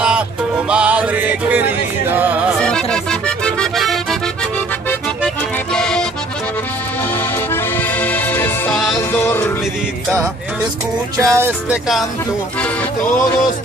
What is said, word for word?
oh madre querida. Estás dormidita, escucha este canto, que todos